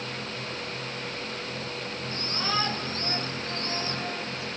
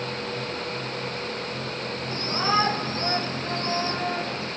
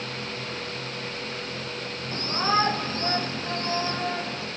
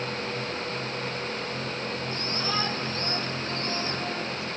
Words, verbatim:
(no speech)